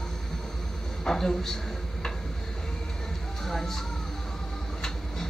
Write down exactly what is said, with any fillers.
doos. Nice.